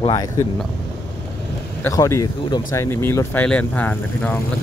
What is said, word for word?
หลายขึ้นเนาะแต่ข้อดีคืออุดมไซนี่มีรถไฟแล่นผ่านนะพี่น้อง